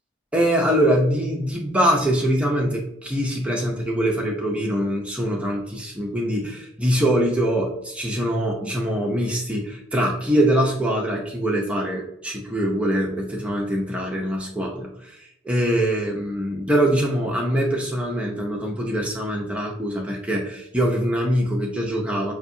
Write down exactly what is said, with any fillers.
Eh, allora, di, di base solitamente chi si presenta che vuole fare il provino non sono tantissimi, quindi di solito ci sono, diciamo, misti tra chi è della squadra e chi vuole fare, chi vuole effettivamente entrare nella squadra. Ehm, però diciamo a me personalmente è andata un po' diversamente la cosa perché io avevo un amico che già giocava